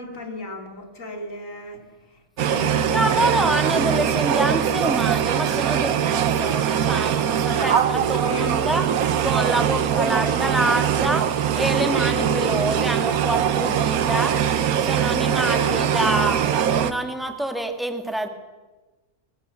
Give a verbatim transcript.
Parliamo, cioè il... No, loro hanno delle sembianze umane, ma sono delle testa tonda, con la bocca larga larga e le mani pelose, hanno quattro dita, sono animati da un animatore entra